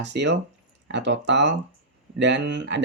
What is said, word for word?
hasil, total, dan ada